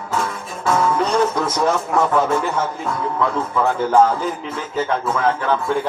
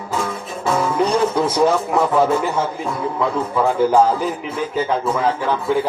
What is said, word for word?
Ne doso ya kuma fa be ne hakili jigin madu farande la ale ni ne kɛ ka ɲɔgɔnya kɛra